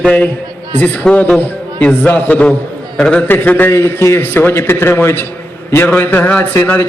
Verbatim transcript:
людей зі Сходу і з Заходу, ради тих людей, які сьогодні підтримують євроінтеграцію, навіть